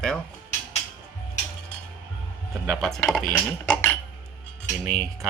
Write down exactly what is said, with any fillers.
tel terdapat seperti ini. Ini